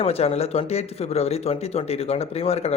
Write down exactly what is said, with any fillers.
நம்ம சேனலில் twenty eighth February twenty twenty க்கான ப்ரீ மார்க்கெட்